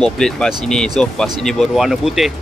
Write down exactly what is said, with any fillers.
Plate bas ini. So bas ini berwarna putih.